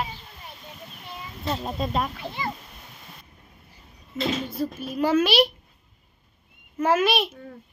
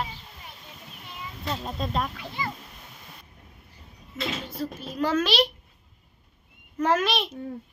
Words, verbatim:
चला तर दाखव. मम्मी झोपली. Mummy mummy